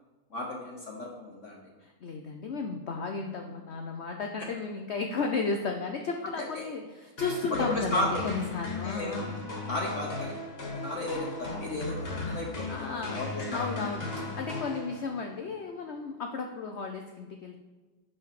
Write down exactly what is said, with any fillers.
మాట వినని సందర్భం ఉందా అండి? లేదండి. మేము బాగా వింటాం. మా నాన్న మాట కంటే మేము ఇంకా ఎక్కువనే చూస్తాం గానీ చెప్తున్నా అంటే కొన్ని కొన్ని చూస్తుంటాం కొన్ని కదండీ సార్లు కొన్నిసార్లు. అంటే సారీ కాదు కానీ నాన్న ఏదో చెప్తారు. మీరు ఏదో ఆ! అయిపోతుంది. అవునండి. అవునవును. అంటే కొన్ని విషయం అండి మనం అప్పుడప్పుడు హాలిడేస్‌కి ఇంటికెళ్